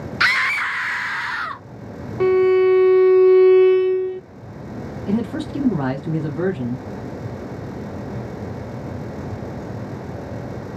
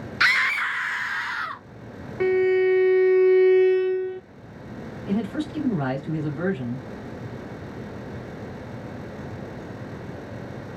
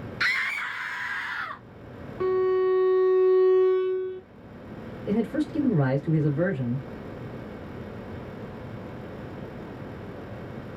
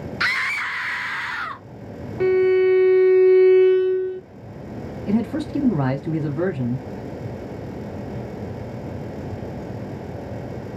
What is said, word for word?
It had first given rise to his aversion